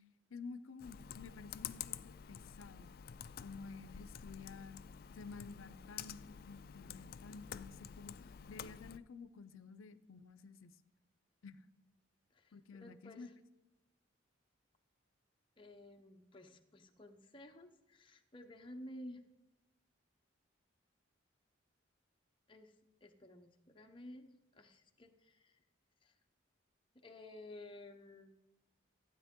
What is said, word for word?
Es muy común, me parece un poco pesado, como el estudiar, de madrugar tanto, como correr tanto, no sé cómo, deberías darme como consejos de cómo haces eso, porque de verdad que es muy Pues, pesado. eh, pues, pues consejos, pues déjame, es, espérame, espérame, ay, es que, eh,